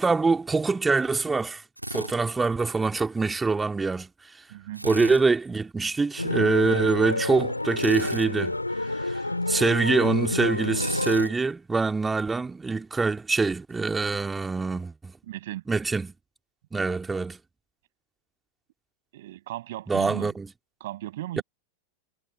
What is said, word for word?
Hatta bu Pokut Yaylası var. Fotoğraflarda falan çok meşhur olan bir yer. Hı hı. Oraya da gitmiştik eee, ve çok da keyifliydi. Sevgi, onun sevgilisi Sevgi, ben Nalan, İlkay, şey, eee, Metin, Metin. Evet, evet. e, kamp yaptınız Dağın mı? Kamp yapıyor muydun?